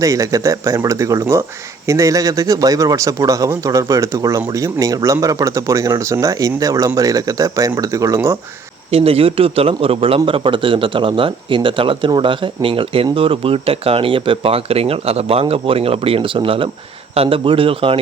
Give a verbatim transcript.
இந்த இலக்கத்தை பயன்படுத்தி கொள்ளுங்க. இந்த இலக்கத்துக்கு வைபர் வாட்ஸ்அப் ஊடாகவும் தொடர்பு எடுத்துக்கொள்ள முடியும். நீங்கள் விளம்பரப்படுத்த போகிறீங்கன்னு சொன்னால் இந்த விளம்பர இலக்கத்தை பயன்படுத்தி கொள்ளுங்க. இந்த யூடியூப் தளம் ஒரு விளம்பரப்படுத்துகின்ற தளம் தான். இந்த தளத்தினூடாக நீங்கள் எந்த ஒரு வீட்டை காணியை போய் பார்க்குறீங்க, அதை வாங்க போகிறீங்க அப்படி என்று சொன்னாலும் அந்த வீடுகள் காணி